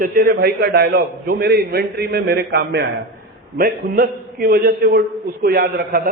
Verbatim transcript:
चचेरे भाई का डायलॉग जो मेरे इन्वेंट्री में मेरे काम में आया, मैं खुन्नस की वजह से वो उसको याद रखा था।